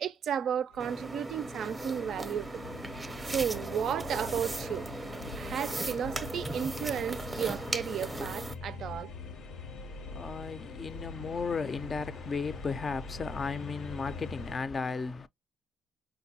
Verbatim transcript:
It's about contributing something valuable. So, what about you? Has philosophy influenced your career path at all? Uh, in a more indirect way, perhaps uh, I'm in marketing and I'll